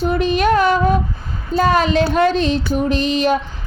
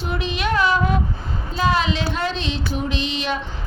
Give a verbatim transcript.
चूड़िया हो, लाल हरी चूड़िया